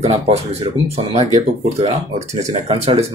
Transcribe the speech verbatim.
நான் பாசிபிலிட்டிஸ் இருக்கும். ஸோ அந்த மாதிரி கேப்புக்கு பொறுத்து தான் ஒரு சின்ன சின்ன கன்சல்டேஷன்